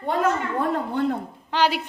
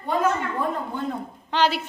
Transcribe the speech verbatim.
ఓలం ఓలం ఓలం అది